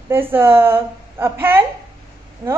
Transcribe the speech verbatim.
there's a, a pen, no?